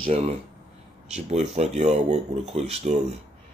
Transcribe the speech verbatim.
Gentlemen, it's your boy Frankie Hard Work with a quick story.